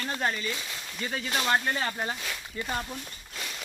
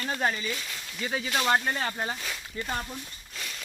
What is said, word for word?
झालेली जिथं जिथं वाटलेलं आहे आपल्याला तिथं आपण